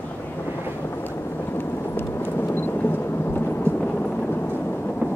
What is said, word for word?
(no speech)